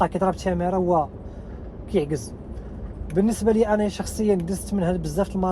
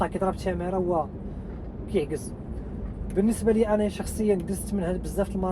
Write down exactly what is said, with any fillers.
طاك يضرب التماره هو كيعكز. بالنسبه لي انا شخصيا دزت من هاد بزاف